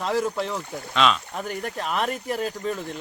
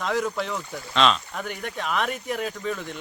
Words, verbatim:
ಸಾವಿರ ರೂಪಾಯಿ ಹೋಗ್ತದೆ. ಆದ್ರೆ ಇದಕ್ಕೆ ಆ ರೀತಿಯ ರೇಟ್ ಬೀಳುದಿಲ್ಲ.